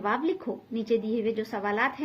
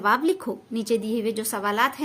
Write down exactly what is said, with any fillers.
जवाब लिखो। नीचे दिए हुए जो सवालात हैं